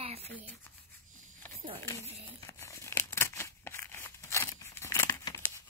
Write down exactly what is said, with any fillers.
there for you. It's not easy.